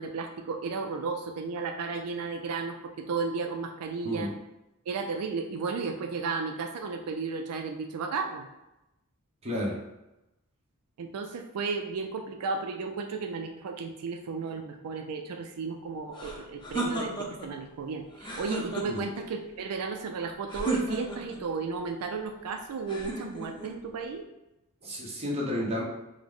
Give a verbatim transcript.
de plástico, era horroroso, tenía la cara llena de granos porque todo el día con mascarilla, mm. era terrible. Y bueno, y después llegaba a mi casa con el peligro de traer el bicho para acá. Claro. Entonces fue bien complicado, pero yo encuentro que el manejo aquí en Chile fue uno de los mejores. De hecho, recibimos como el, el premio de, de que se manejó bien. Oye, y tú me cuentas que el primer verano se relajó todo, y fiestas y todo, y no aumentaron los casos, hubo muchas muertes en tu país. ciento treinta.